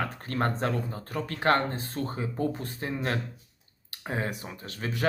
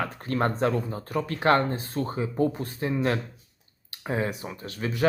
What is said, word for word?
Klimat zarówno tropikalny, suchy, półpustynny, są też wybrzeża.